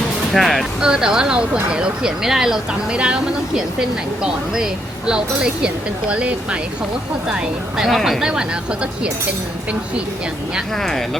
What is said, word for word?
ใช่เออแต่ว่าเราส่วนใหญ่เราเขียนไม่ได้เราจำไม่ได้ว่ามันต้องเขียนเส้นไหนก่อนเว้ยเราก็เลยเขียนเป็นตัวเลขไปเขาก็เข้าใจแต่ว่าฝั่งไต้หวันอ่ะเขาจะเขียนเป็นเป็นขีดอย่างเงี้ยใช่แล้ว